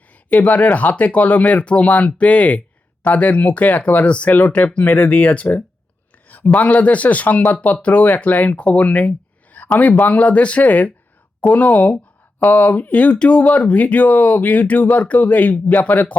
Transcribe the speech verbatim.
এবারের হাতে কলমের প্রমাণ পেয়ে তাদের মুখে একেবারে সেলোটেপ মেরে দিয়েছে। বাংলাদেশের সংবাদপত্রেও এক লাইন খবর নেই। আমি বাংলাদেশের কোনো ইউটিউবার ভিডিও ইউটিউবারকেও এই ব্যাপারে